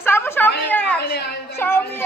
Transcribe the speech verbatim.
Sama show me yan! Show me